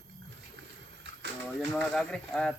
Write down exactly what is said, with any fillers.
So yun mga kagre, at